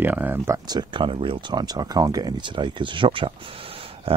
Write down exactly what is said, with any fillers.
I am back to kind of real time, so I can't get any today because the shop's shut.